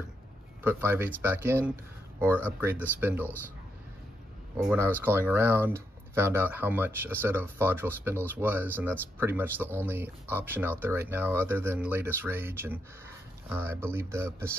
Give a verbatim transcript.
put five eighths back in or upgrade the spindles. Well, when I was calling around, found out how much a set of Fodral spindles was, and that's pretty much the only option out there right now other than latest Rage and uh, I believe the Pacific